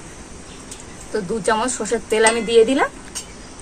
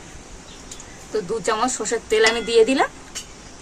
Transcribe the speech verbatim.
তো দু চামচ সর্ষের তেল আমি দিয়ে দিলাম।